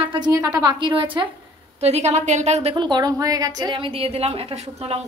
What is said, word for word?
একটা ঝিঙে কাটা বাকি রয়েছে। তো এদিকে আমার তেলটা দেখুন গরম হয়ে গেছে, আমি দিয়ে দিলাম একটা শুকনো লঙ্কা।